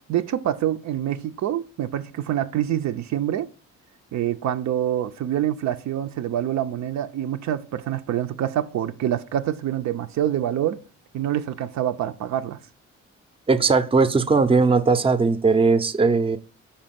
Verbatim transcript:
De hecho, pasó en México, me parece que fue en la crisis de diciembre, eh, cuando subió la inflación, se devaluó la moneda y muchas personas perdieron su casa porque las casas subieron demasiado de valor y no les alcanzaba para pagarlas. Exacto, esto es cuando tiene una tasa de interés eh,